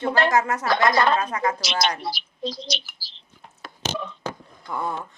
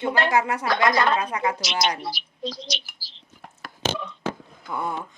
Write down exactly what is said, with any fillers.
Cuma karena sampean yang merasa kadoan. Oh.